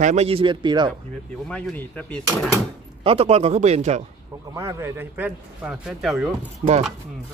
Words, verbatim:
ขายมายี่สิบเอ็ดปีแล้วยี่สิบเอ็ดปีผมมาอยู่นี่แต่ปีสี่ห้าเอาตะกอนก่อนเขาเปลี่ยนเจ้าผมก็มาเลยได้แฟนแฟนเจ้าอยู่บ่